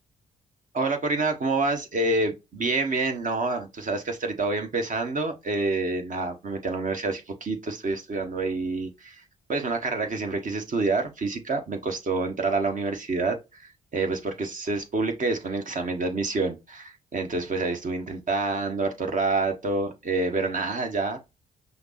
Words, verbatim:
Hola Corina, ¿cómo vas? Eh, bien, bien, no, tú sabes que hasta ahorita voy empezando, eh, nada, me metí a la universidad hace poquito, estoy estudiando ahí, pues una carrera que siempre quise estudiar, física, me costó entrar a la universidad, eh, pues porque es, es pública y es con examen de admisión, entonces pues ahí estuve intentando harto rato, eh, pero nada, ya,